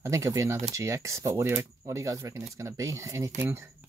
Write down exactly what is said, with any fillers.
I think it'll be another G X, but what do you what do you guys reckon it's going to be? Anything